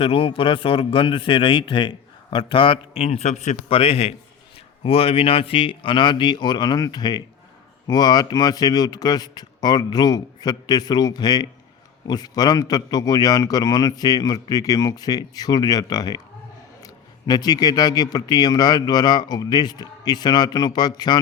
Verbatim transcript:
रूप, रस और गंध से रहित है, अर्थात इन सब से परे है। वह अविनाशी, अनादि और अनंत है। वह आत्मा से भी उत्कृष्ट और ध्रुव सत्य स्वरूप है। उस परम तत्व को जानकर मनुष्य मृत्यु के मुख से छूट जाता है। नचिकेता के प्रति यमराज द्वारा उपदिष्ट इस सनातन उपाख्यान